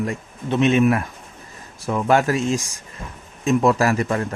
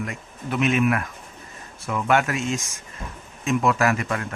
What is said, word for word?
like dumilim na. So battery is importante pa rin.